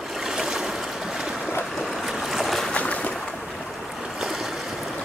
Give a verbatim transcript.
(no speech)